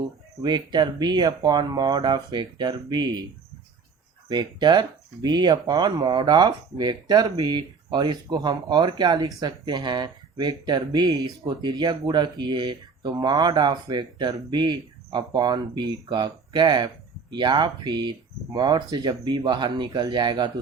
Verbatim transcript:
vector b upon mod of vector b, vector b upon mod of vector b, और इसको हम और क्या लिख सकते हैं, वेक्टर b इसको तिर्यक गुणा किए तो mod of vector b upon b का कैप, या फिर मॉड से जब b बाहर निकल जाएगा तो